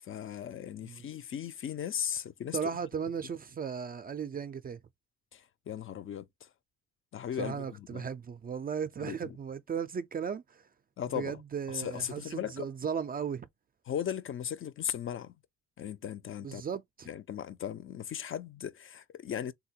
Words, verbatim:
فيعني في في في ناس في ناس بصراحة تقول. اتمنى اشوف آه، اليو ديانج تاني. يا نهار ابيض، ده حبيب بصراحة قلبي انا كنت والله. بحبه، والله كنت حبيبي. بحبه، انت نفس الكلام. اه طبعا، بجد اصل آه، اصل خلي حاسس اتظ- بالك، اتظلم قوي. هو ده اللي كان ماسك لك نص الملعب. يعني انت انت انت بالظبط. يعني انت ما انت ما فيش حد يعني.